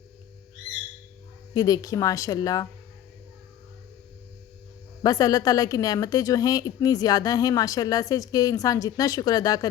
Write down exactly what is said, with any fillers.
ये देखिए माशाल्लाह, बस अल्लाह ताला की नेमतें जो हैं इतनी ज़्यादा हैं माशाल्लाह से कि इंसान जितना शुक्र अदा करे